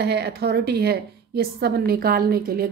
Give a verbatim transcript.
है, अथॉरिटी है, ये सब निकालने के लिए